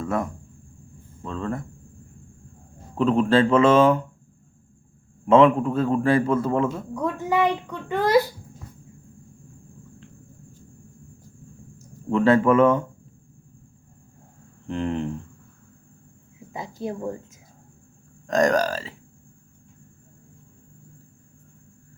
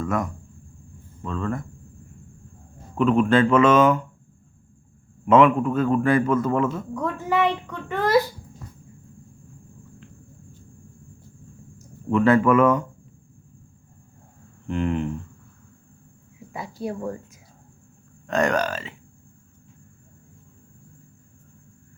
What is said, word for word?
বললাম বলবে না? কুটু গুড নাইট বলো। বাবার কুটুকে গুড নাইট বলতে বলো তো। Good night Kutus. Good night বলো। হুম তাকিয়ে বলছে। আরে বাবা রে।